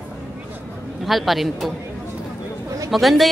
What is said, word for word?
Mahal pa rin to. Maganda